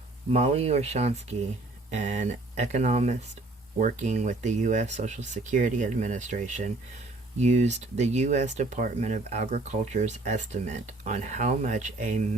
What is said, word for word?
Molly Orshansky, an economist working with the U S Social Security Administration, used the U S Department of Agriculture's estimate on how much a